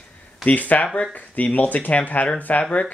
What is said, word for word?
The fabric, the multicam pattern fabric,